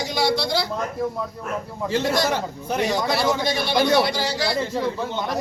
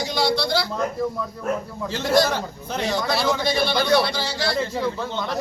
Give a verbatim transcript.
ಅಂತಂದ್ರೆ